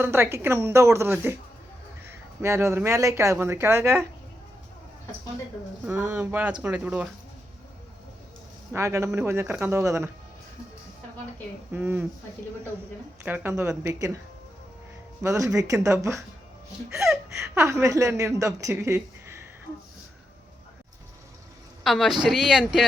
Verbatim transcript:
ಅಂದ್ರೆ ಅಕ್ಕಿಕ್ಕಿನ ಮುಂದೆ ಓಡ್ದಿರ್ತೈತಿ ಮ್ಯಾಲೆ ಹೋದ್ರೆ ಮ್ಯಾಲೆ ಕೆಳಗೆ ಬಂದ್ರಿ ಕೆಳಗೆ ಹ್ಞೂ ಭಾಳ ಹಚ್ಕೊಂಡೈತಿ ಬಿಡುವ ಆ ಗಂಡ ಮನೆಗೆ ಹೋಗಿ ಕರ್ಕೊಂಡು ಹೋಗೋದನ ಹ್ಞೂ ಕರ್ಕೊಂಡು ಹೋಗೋದು ಬೆಕ್ಕಿನ ಮೊದಲು ಬೆಕ್ಕಿನ ದಬ್ಬ ಆಮೇಲೆ ನೀನು ದಬ್ತೀವಿ ಅಮ್ಮ ಶ್ರೀ ಅಂತೇಳಿ